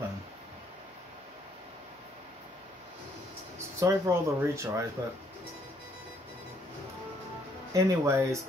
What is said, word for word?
Sorry for all the retries, but anyways,